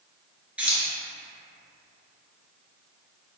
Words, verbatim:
(no speech)